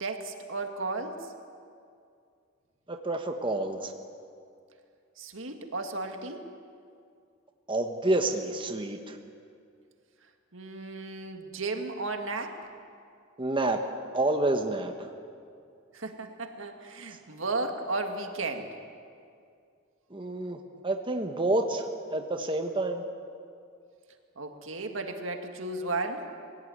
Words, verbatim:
Text or calls? I prefer calls. Sweet or salty? Obviously sweet. Mm, gym or nap? Nap. Always nap. Work or weekend? Mm, I think both at the same time. Okay, but if you had to choose one,